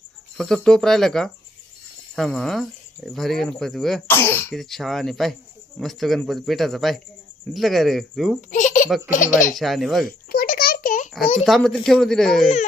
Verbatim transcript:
फक्त टोप राहिला का थांब हा भारी गणपती व किती छान आहे पाय मस्त गणपती पेटाचा पाय दिलं काय रे तू बघ किती भारी छान आहे बघ तू थांब ते ठेवून दिलं